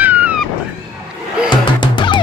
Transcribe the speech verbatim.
(no speech)